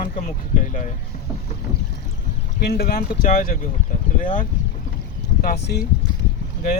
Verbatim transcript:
का मुख्य कहलाया। पिंडदान तो चार जगह होता है, प्रयाग, काशी, गया